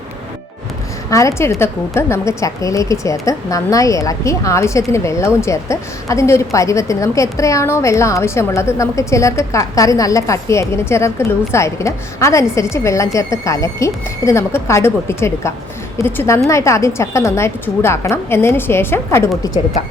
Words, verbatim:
അരച്ചെടുത്ത കൂട്ട് നമുക്ക് ചക്കയിലേക്ക് ചേർത്ത് നന്നായി ഇളക്കി ആവശ്യത്തിന് വെള്ളവും ചേർത്ത് അതിൻ്റെ ഒരു പരുവത്തിന് നമുക്ക് എത്രയാണോ വെള്ളം ആവശ്യമുള്ളത്, നമുക്ക് ചിലർക്ക് കറി നല്ല കട്ടിയായിരിക്കണം, ചിലർക്ക് ലൂസായിരിക്കണം, അതനുസരിച്ച് വെള്ളം ചേർത്ത് കലക്കി ഇത് നമുക്ക് കടു പൊട്ടിച്ചെടുക്കാം. ഇത് നന്നായിട്ട് ആദ്യം ചക്ക നന്നായിട്ട് ചൂടാക്കണം, എന്നതിന് ശേഷം കടു പൊട്ടിച്ചെടുക്കാം.